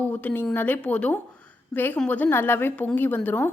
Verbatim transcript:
ஊற்றுனீங்கனாலே போதும். வேகும்போது நல்லாவே பொங்கி வந்துடும்.